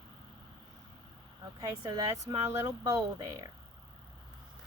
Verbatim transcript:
Okay, so that's my little bowl there.